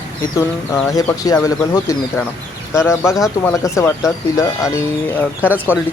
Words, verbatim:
इथून हे पक्षी अवेलेबल होतील मित्रांनो. तर बघा तुम्हाला कसं वाटतात पिलं आणि खरंच क्वालिटी